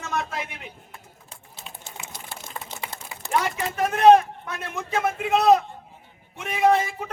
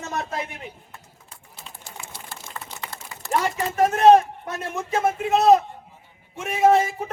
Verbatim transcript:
ಮಾಡ್ತಾ ಇದ್ದೀವಿ. ಯಾಕಂತಂದ್ರೆ ಮಾನ್ಯ ಮುಖ್ಯಮಂತ್ರಿಗಳು ಕುರಿಗಾಯಿ